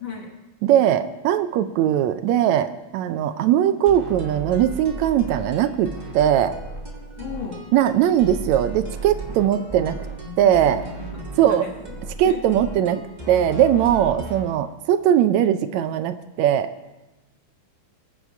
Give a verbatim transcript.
はい。で、バンコクで、あの、アモイ航空の乗り継ぎカウンターがなくって、おお。な、ないんですよ。で、チケット持ってなくて、はい。そう、チケット持ってなくて、でも、その、外に出る時間はなくて、